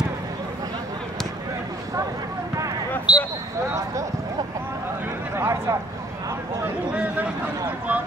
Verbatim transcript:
Right side.